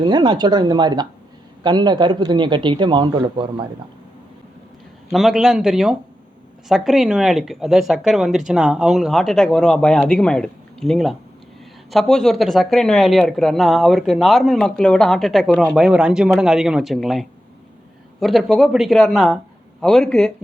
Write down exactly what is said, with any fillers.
நான் சொல்கிறேன் இந்த மாதிரி தான், கண்ணில் கருப்பு துணியை கட்டிக்கிட்டு மவுண்ட் ரோடில் போகிற மாதிரி தான். நமக்கெல்லாம் தெரியும், சர்க்கரை நோயாளிக்கு, அதாவது சர்க்கரை வந்துருச்சுன்னா அவங்களுக்கு ஹார்ட் அட்டாக் வரும் பயம் அதிகமாகிடுது இல்லைங்களா. சப்போஸ் ஒருத்தர் சர்க்கரை நோயாளியாக இருக்கிறாருன்னா அவருக்கு நார்மல் மக்களை விட ஹார்ட் அட்டாக் வரும் பயம் ஒரு அஞ்சு மடங்கு அதிகம்னு வச்சுங்களேன். ஒருத்தர் புகை பிடிக்கிறாருன்னா அவருக்கு